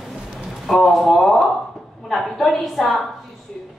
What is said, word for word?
Oho, una pitonisa. Sí, sí.